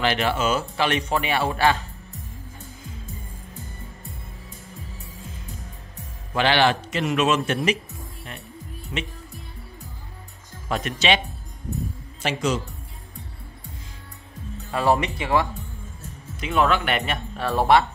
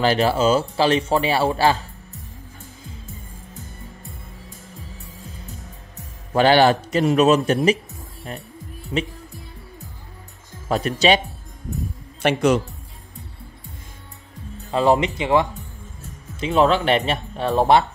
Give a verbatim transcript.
này là ở California, u ét a. Và đây là cái room chỉnh mic, đấy, mic và chỉnh chép tăng cường. Là lo mic nha các bác, tiếng lo rất đẹp nha, là lo bass.